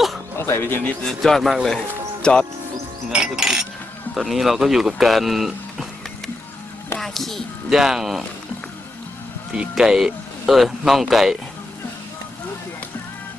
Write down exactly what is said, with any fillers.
ต้องใส่ไปทีนิดยอดมากเลยจอดตอนนี้เราก็อยู่กับการย่างขี้ย่างปีกไก่เออน่องไก่